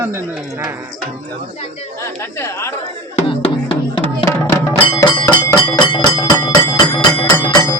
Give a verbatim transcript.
ஆ